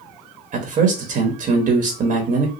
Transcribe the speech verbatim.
At the first attempt to induce the magnetic